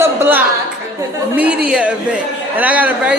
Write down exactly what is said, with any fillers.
The Block media event, and I got a very